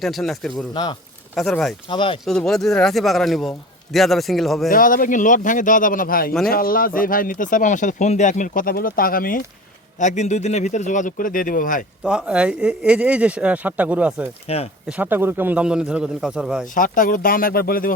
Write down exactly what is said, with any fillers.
tension না আজকের গরু না কাছার ভাই হ্যাঁ ভাই শুধু বলে দিতে রাশি পাকড়া নিব দেয়া যাবে সিঙ্গেল হবে দেওয়া যাবে কিন্তু লট ভাঙে দেওয়া যাবে না ভাই ইনশাআল্লাহ যে ভাই নিতে চাইবে আমার সাথে ফোন দিয়ে এক মিনিট কথা বলবো তাকে আমি একদিন দুই দিনের ভিতরে যোগাযোগ করে দিয়ে দিব ভাই তো এই যে এই যে সাতটা গরু আছে হ্যাঁ এই সাতটা গরু কেমন দাম দনি ধরে দিন কাছার ভাই সাতটা গরুর দাম একবার বলে দিব